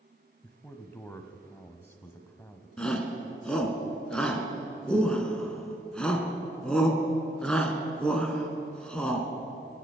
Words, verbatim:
Before the door of the palace was a crowd of